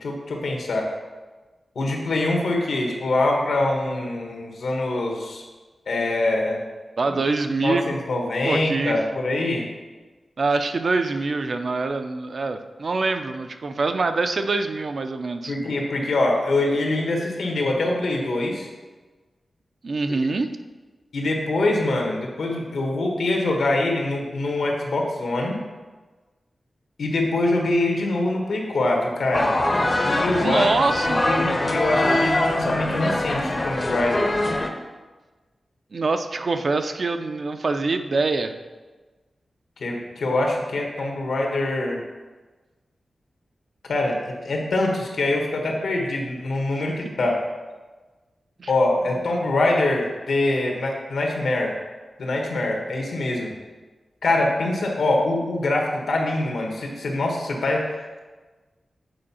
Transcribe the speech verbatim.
Deixa eu, deixa eu pensar. O de Play um foi o quê? Tipo, lá pra uns anos. É... Ah, dois mil. mil novecentos e noventa, por aí? Ah, acho que dois mil já, não era. É, não lembro, não te confesso, mas deve ser dois mil mais ou menos. Por quê? Porque, ó, ele ainda se estendeu até o Play dois. Uhum. E depois, mano, depois eu voltei a jogar ele no, no Xbox One. E depois joguei ele de novo no Play quatro, cara. Nossa! Eu acho ele um lançamento recente do Tomb Raider. Nossa, te confesso que eu não fazia ideia. Que, que eu acho que é Tomb Raider. Cara, é tantos que aí eu fico até perdido no número que tá. Ó, é Tomb Raider The Nightmare. The Nightmare, é esse mesmo. Cara, pensa, ó, o, o gráfico tá lindo, mano. Cê, cê, nossa, você tá.